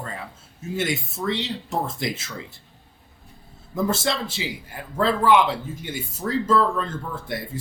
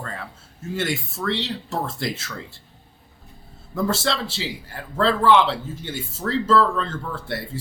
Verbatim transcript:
program, you can get a free birthday treat. Number seventeen, at Red Robin, you can get a free burger on your birthday if you